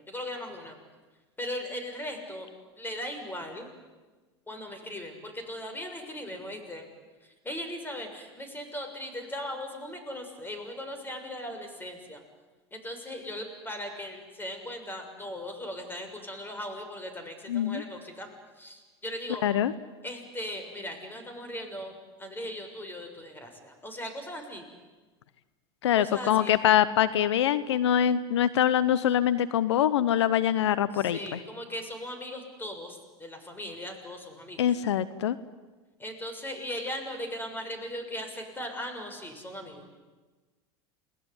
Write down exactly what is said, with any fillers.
Yo creo que nada más una. Pero el, el resto le da igual cuando me escriben, porque todavía me escriben, ¿oíste? Ella, Elizabeth, me siento triste, chava, vos, vos me conocés, vos me conocés a mí de la adolescencia. Entonces, yo, para que se den cuenta todos los que están escuchando los audios, porque también existen mujeres tóxicas, yo les digo, claro. este, mira, aquí nos estamos riendo, Andrés y yo, tuyo, de tu desgracia. O sea, cosas así. Claro, cosas como así. Que para pa que vean que no, es, no está hablando solamente con vos o no la vayan a agarrar por ahí. Sí, pues. Como que somos amigos todos, de la familia, todos somos amigos. Exacto. Entonces, y a ella no le queda más remedio que aceptar, ah, no, sí, son amigos.